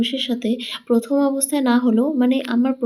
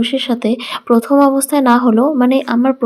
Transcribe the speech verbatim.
মানুষের সাথে প্রথম অবস্থায় না হলো মানে আমার